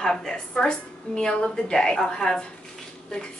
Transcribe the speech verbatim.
have this. First meal of the day, I'll have like